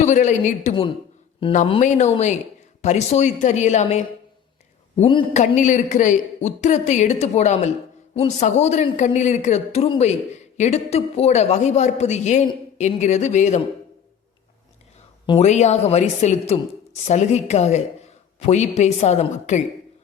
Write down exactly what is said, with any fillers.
சுட்டு விரலை நீட்டு முன் நம்மை நோமை பரிசோதித்து அறியலாமே. உன் கண்ணில் இருக்கிற உத்திரத்தை எடுத்து போடாமல் உன் சகோதரன் கண்ணில் இருக்கிற துரும்பை எடுத்து போட வகை பார்ப்பது ஏன் என்கிறது வேதம். முறையாக வரி செலுத்தும் சலுகைக்காக பொய் பேசாத மக்கள்